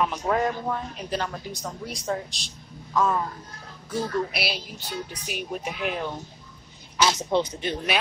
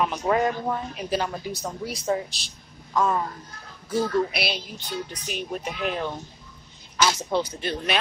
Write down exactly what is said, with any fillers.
I'm gonna grab one and then I'm gonna do some research on Google and YouTube to see what the hell I'm supposed to do. Now